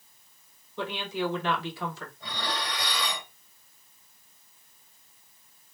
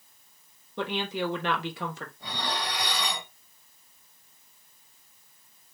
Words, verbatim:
But Anthea would not be comforted.